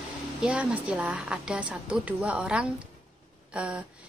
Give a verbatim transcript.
ya mestilah ada satu dua orang uh,